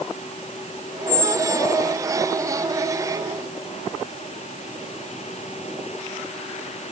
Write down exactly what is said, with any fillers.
(no speech)